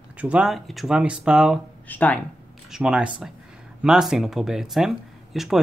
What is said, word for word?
התשובה היא תשובה מספר שתיים, שמונה עשרה. מה עשינו פה בעצם? יש פה